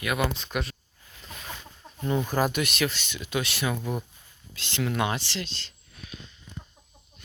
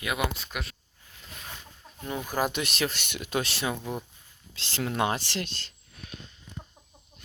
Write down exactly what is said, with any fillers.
Я вам скажу, ну, градусів точно було сімнадцять.